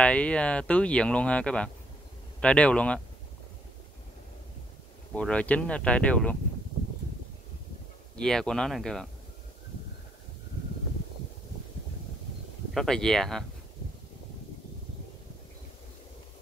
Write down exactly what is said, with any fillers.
Trái tứ diện luôn ha các bạn, trái đều luôn á, bộ rễ chính trái đều luôn, da của nó này các bạn, rất là già ha.